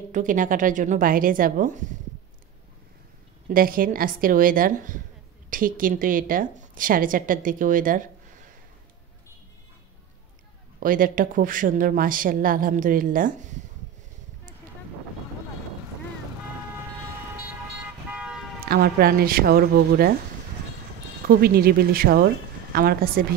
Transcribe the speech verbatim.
একটু কেনাকাটার জন্য বাইরে যাব। দেখেন আজকের ওয়েদার ঠিক, কিন্তু এটা সাড়ে চারটার দিকে ওয়েদার ওয়েদারটা খুব সুন্দর মাশাআল্লাহ আলহামদুলিল্লাহ। আমার প্রাণের শহর বগুড়া, খুবই নিরিবিলি শহর আমার কাছে।